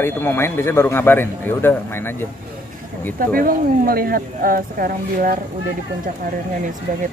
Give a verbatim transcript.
itu mau main biasanya baru ngabarin, ya udah main aja gitu. Tapi Bang melihat uh, sekarang Bilar udah di puncak karirnya nih sebagai